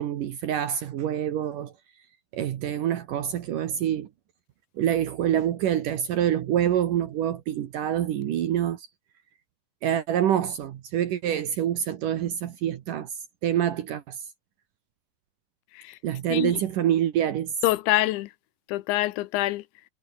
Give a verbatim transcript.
disfraces, juegos, este, unas cosas que voy a decir, la, la búsqueda del tesoro de los huevos, unos huevos pintados divinos. Hermoso, se ve que se usa todas esas fiestas temáticas, las tendencias sí, familiares. Total, total, total.